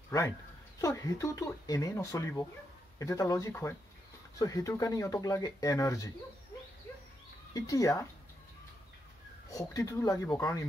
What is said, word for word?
right so' সেইটোতো এনেই নচলিব এইটো এটা লজিক হয় চ' সেইটোৰ কাৰণে ইহঁতক লাগে এনাৰ্জি এতিয়া শক্তিটো লাগিব কাৰণ